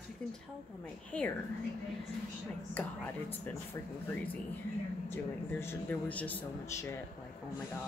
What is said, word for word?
You can tell by my hair. My God, it's been freaking crazy doing. There's there was just so much shit. Like, oh my God.